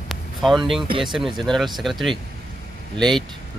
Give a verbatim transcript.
founding T S M U General Secretary, late